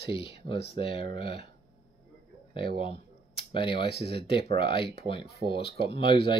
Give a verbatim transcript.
T was their uh, their one. But anyway, this is a Dipper at eight point four. It's got mosaic